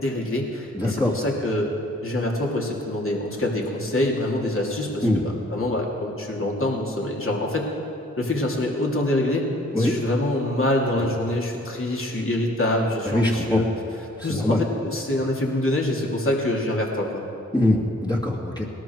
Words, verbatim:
Déréglé et c'est pour D'accord. ça que je viens vers toi pour essayer de te demander, en tout cas des conseils, vraiment des astuces parce que, Mmh. bah, vraiment, voilà, comme tu l'entends, mon sommeil genre, en fait, le fait que j'ai un sommeil autant déréglé, si je Oui. suis vraiment mal dans la journée, je suis triste, je suis irritable, je suis Oui, je anxieux, comprends. tout C'est c en normal. fait, c'est un effet boule de neige et c'est pour ça que je viens vers toi, quoi. Mmh. D'accord, OK.